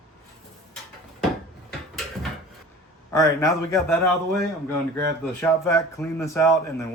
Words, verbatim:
All right, now that we got that out of the way, I'm going to grab the shop vac, clean this out, and then